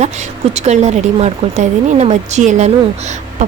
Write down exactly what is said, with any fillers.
ಕುಚ್ಚುಗಳನ್ನ ready ಮಾಡ್ಕೊಳ್ತಾ ಇದ್ದೀನಿ. ನಮ್ಮ ಅಜ್ಜಿ ಎಲ್ಲನೂ